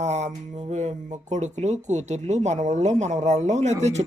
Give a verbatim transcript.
కొడుకులు, కూతుర్లు, మనవళ్ళు, మనవరాళ్ళు, లేకపోతే